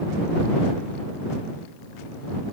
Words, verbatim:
(no speech)